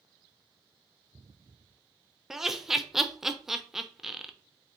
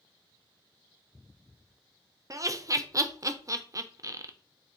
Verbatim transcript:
(no speech)